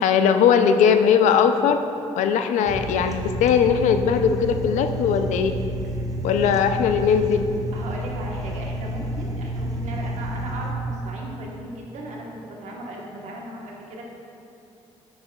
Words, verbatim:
آه، لو هو اللي جاب هيبقى اوفر، ولا احنا يعني تستاهل ان احنا نتبهدل وكده في اللف، ولا ايه، ولا احنا اللي ننزل؟ هقول لك على حاجه، احنا ممكن احنا ممكن نعمل، انا انا اعرف مصنعين كويسين جدا، انا كنت بتعامل بتعامل معاهم قبل كده